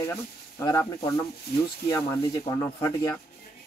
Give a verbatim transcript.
ना। अगर आपने कॉन्डम यूज़ किया, मान लीजिए कॉन्डम फट गया